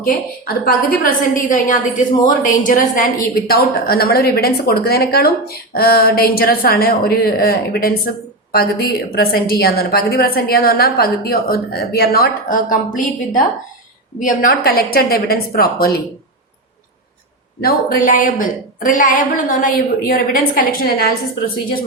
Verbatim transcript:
Okay, അത് പകുതി present ചെയ്ത് കഴിഞ്ഞാൽ it is more dangerous than ഈ വിത്തൗട്ട് നമ്മളൊരു എവിഡൻസ് കൊടുക്കുന്നതിനേക്കാളും ഡേഞ്ചറസ് ആണ് ഒരു എവിഡൻസ് പകുതി പ്രസന്റ് ചെയ്യാന്ന് പറഞ്ഞാൽ. പകുതി പ്രസന്റ് ചെയ്യാന്ന് പറഞ്ഞാൽ പകുതി V are not complete with the we have not collected the evidence properly. Now reliable reliable എന്ന് പറഞ്ഞാൽ your evidence collection analysis procedures